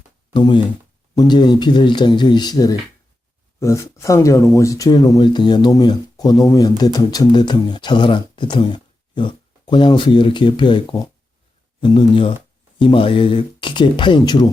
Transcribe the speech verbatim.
노무현, 문재인 비서실장이 저희 시절에 그 사형제가 로봇이 주일 로봇했던 노무현, 고 노무현 대통령, 전 대통령, 자살한 대통령, 여, 권양수 이렇게 옆에가 있고, 눈, 여, 이마, 여, 깊게 파인 주름,